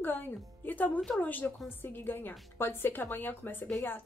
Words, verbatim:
ganho. E tá muito longe de eu conseguir ganhar. Pode ser que amanhã eu comece a ganhar?